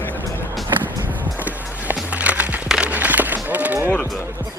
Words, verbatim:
O kurde.